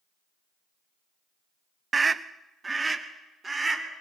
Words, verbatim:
(no speech)